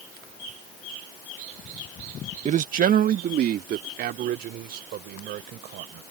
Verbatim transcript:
It is generally believed that the Aborigines of the American continent